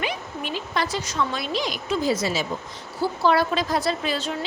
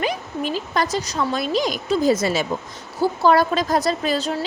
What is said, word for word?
Minute পাঁচেক সময় নিয়ে একটু ভেজে নেব। খুব কড়া করে ভাজার প্রয়োজন নেই।